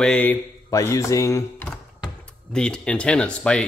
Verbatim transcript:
way by using the antennas, by